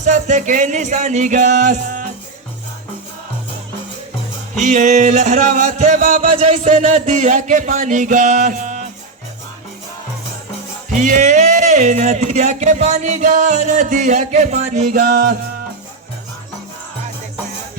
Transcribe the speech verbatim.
Sa tekeni sanigas ये लहरावा थे बाबा जैसे नदिया के पानी गा ये नदिया के पानी गा नदिया के पानी गा